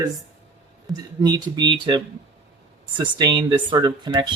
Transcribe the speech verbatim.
need to be to sustain this sort of connection